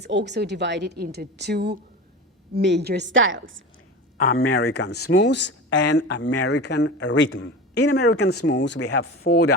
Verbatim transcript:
It's also divided into two major styles. American smooth and American rhythm. In American smooth, we have four